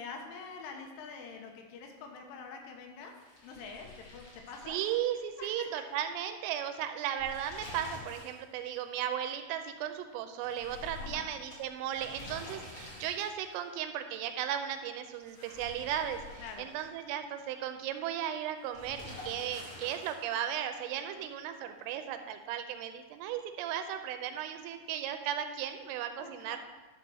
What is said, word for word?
Hazme la lista de lo que quieres comer para ahora que vengas. No sé, ¿te, te pasa? Sí, sí, sí, totalmente. O sea, la verdad me pasa, por ejemplo, te digo, mi abuelita así con su pozole, otra tía me dice mole. Entonces, yo ya sé con quién, porque ya cada una tiene sus especialidades. Claro. Entonces ya hasta sé con quién voy a ir a comer y qué, qué es lo que va a haber. O sea, ya no es ninguna sorpresa tal cual que me dicen, ay, sí te voy a sorprender. No, yo sé que ya cada quien me va a cocinar